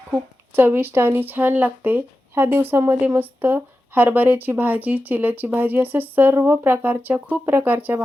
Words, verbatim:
खूप चविष्ट आणि छान लागते। ह्या दिवसामध्ये मस्त हरभऱ्याची भाजी, चिल्याची भाजी असे सर्व प्रकारच्या खूप प्रकारच्या